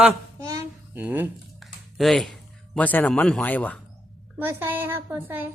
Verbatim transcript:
อืมเฮ้ยบ่ใส่น้ำมันหอยบ่บ่ใส่ครับบ่ใส่